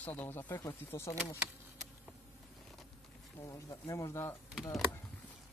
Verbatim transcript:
Sad ovo zapekleti, to sad ne može, ne može da, ne može da, da